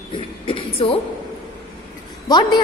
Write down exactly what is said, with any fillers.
So what they